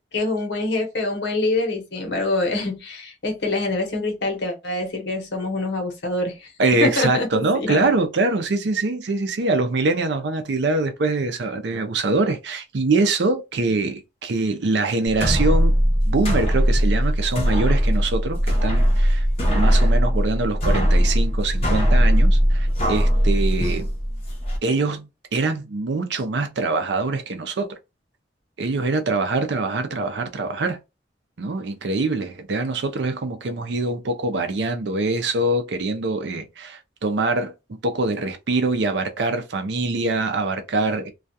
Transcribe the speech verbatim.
que es un buen jefe, un buen líder, y sin embargo, este, la generación cristal te va a decir que somos unos abusadores. Exacto, ¿no? Sí. Claro, claro, sí, sí, sí, sí, sí, sí. A los millennials nos van a tildar después de, esa- de abusadores. Y eso que, que la generación boomer, creo que se llama, que son mayores que nosotros, que están más o menos bordeando los cuarenta y cinco, cincuenta años, este, ellos eran mucho más trabajadores que nosotros. Ellos era trabajar, trabajar, trabajar, trabajar, ¿no? Increíble. De a nosotros es como que hemos ido un poco variando eso, queriendo eh, tomar un poco de respiro y abarcar familia, abarcar